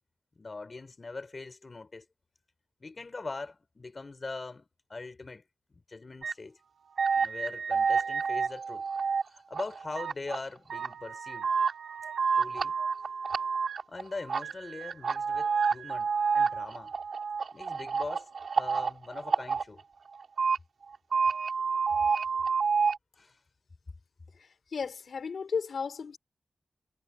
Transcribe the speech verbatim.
The audience never fails to notice. Weekend Ka War becomes the ultimate judgment stage where contestants face the truth about how they are being perceived truly, and the emotional layer mixed with humor and drama makes Big Boss uh, one of a kind show. Yes, have you noticed how some